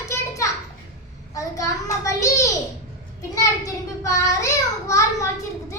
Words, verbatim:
அதுக்கு அம்மா பள்ளி பின்னாடி திரும்பி பாரு, உனக்கு வால் முளைச்சிருக்குது.